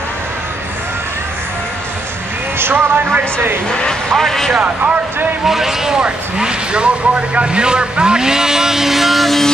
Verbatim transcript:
Shoreline Racing, Artica, R J Motorsports, your local Artica dealer back in the